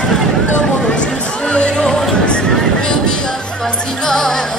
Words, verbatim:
Todos los deseos me habían fascinado.